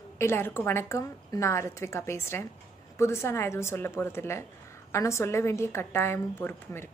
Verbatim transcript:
எல்லாருக்கும் வணக்கம். நான் ரித்விகா பேசுகிறேன். புதுசாக நான் எதுவும் சொல்ல போகிறதில்ல, ஆனால் சொல்ல வேண்டிய கட்டாயமும் பொறுப்பும் இருக்குது.